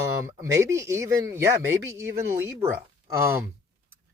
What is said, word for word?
Um, maybe even, yeah, maybe even Libra. Um,